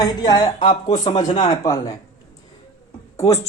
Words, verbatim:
दिया है, आपको समझना है। पहले क्वेश्चन